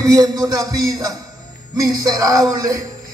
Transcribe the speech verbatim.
viviendo una vida miserable.